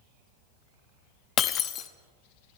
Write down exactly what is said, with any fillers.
(no speech)